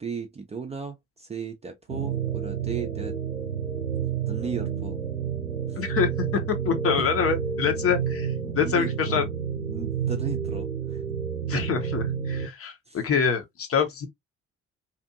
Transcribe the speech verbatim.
B, die Donau, C, der Po oder D, der, der Nordpol. Warte mal, die letzte, die letzte habe ich nicht verstanden. Der Nitro. Okay, ich glaube,